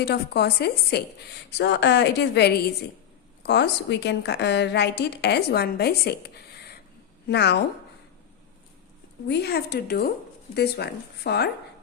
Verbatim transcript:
of cos is sec. So uh, it is very easy. Cos we can uh, write it as one by sec. Now we have to do this one for